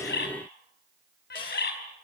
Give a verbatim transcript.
(no speech)